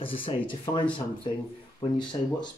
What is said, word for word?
as I say, to find something when you say what's